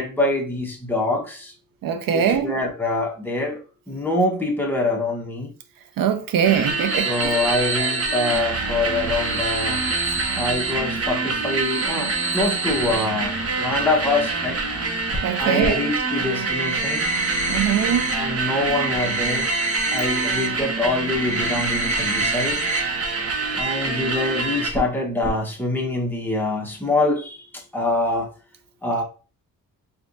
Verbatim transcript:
led by these dogs which Okay. were uh, there. No people were around me, Okay. so I went uh, for around. Uh, uh, it was forty-five, uh, close to uh, one and a half hours trek. I Okay. reached the destination Mm-hmm. and no one was there. I we kept all the belongings at the side and we were we started uh, swimming in the uh, small uh, uh,